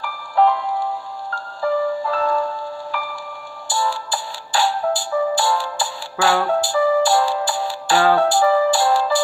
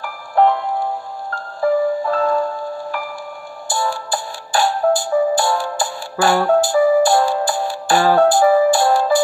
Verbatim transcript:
Broke, broke.